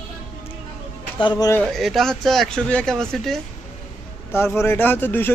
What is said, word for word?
তারপরে এটা হচ্ছে একশো বিঘা ক্যাপাসিটি, তারপরে এটা হচ্ছে দুইশো